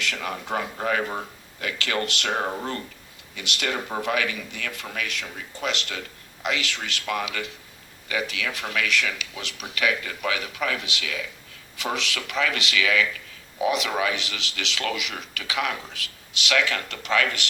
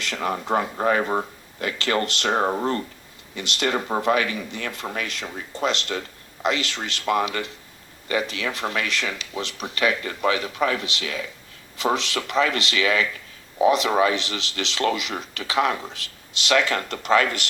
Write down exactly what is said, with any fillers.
on drunk driver that killed Sarah Root. Instead of providing the information requested, ICE responded that the information was protected by the Privacy Act. First, the Privacy Act authorizes disclosure to Congress. Second, the Privacy